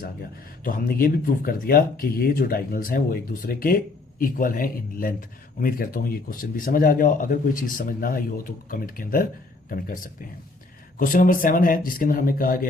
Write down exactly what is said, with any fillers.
आ गया। तो हमने ये भी प्रूव कर दिया कि ये जो डायगोनल्स हैं वो एक दूसरे के इक्वल हैं इन लेंथ। उम्मीद करता हूं ये क्वेश्चन भी समझ आ गया हो। अगर कोई चीज समझ ना आई हो तो कमेंट के अंदर कमेंट कर सकते हैं। क्वेश्चन नंबर सेवन है जिसके अंदर हमें कहा गया